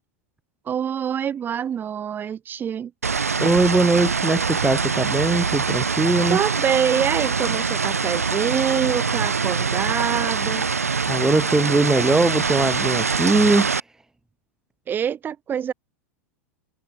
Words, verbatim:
Oi, boa noite. Oi, boa noite, como é que você tá? Você tá bem? Tudo tranquilo? Tô bem, e aí, tomou seu cafezinho, tá acordado? Agora eu tô bem melhor, vou ter uma aguinha aqui. Eita, coisa.